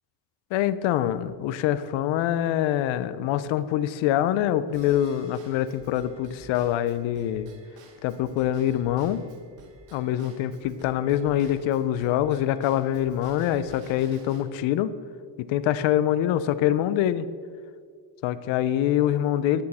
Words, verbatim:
É, então, o chefão é mostra um policial, né? O primeiro na primeira temporada o policial lá, ele tá procurando o irmão, ao mesmo tempo que ele tá na mesma ilha que é o dos jogos, ele acaba vendo o irmão, né? Aí só que aí ele toma um tiro e tenta achar o irmão de novo, só que é o irmão dele. Só que aí o irmão dele